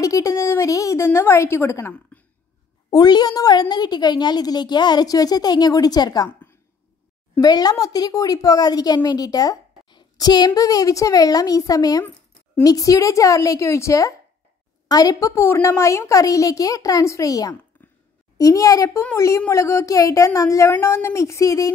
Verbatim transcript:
കിട്ടുന്നത് വരെ ഇതൊന്ന് വഴറ്റി കൊടുക്കണം. ഉള്ളി ഒന്ന് വഴന്ന് കിട്ടിക്കഴിഞ്ഞാൽ ഇതിലേക്ക് അരച്ചു വെച്ച തേങ്ങ കൂടി ചേർക്കാം. വെള്ളം ഒത്തിരി കൂടിപ്പോകാതിരിക്കാൻ വേണ്ടിയിട്ട് ചേമ്പ് വേവിച്ച വെള്ളം ഈ സമയം മിക്സിയുടെ ജാറിലേക്ക് ഒഴിച്ച് അരപ്പ് പൂർണ്ണമായും കറിയിലേക്ക് ട്രാൻസ്ഫർ ചെയ്യാം. ഇനി അരപ്പും ഉള്ളിയും മുളകും ഒക്കെ ആയിട്ട് നല്ലവണ്ണം ഒന്ന് മിക്സ് ചെയ്തതിന്